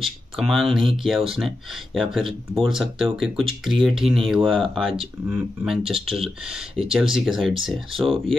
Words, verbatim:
कुछ कमाल नहीं किया उसने, या फिर बोल सकते हो कि कुछ क्रिएट ही नहीं हुआ आज मैनचेस्टर चेल्सी के साइड से। सो ये